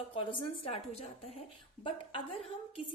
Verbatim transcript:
कोलोजन start हो जाता है। बट अगर हम किसी